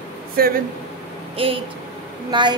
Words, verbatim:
seven, eight, nine,